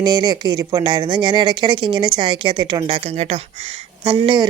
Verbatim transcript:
ഇലയിലൊക്കെ ഇരിപ്പുണ്ടായിരുന്നു. ഞാൻ ഇടയ്ക്കിടയ്ക്ക് ഇങ്ങനെ ചായക്കകത്തിട്ട് ഉണ്ടാക്കും കേട്ടോ. നല്ലൊരു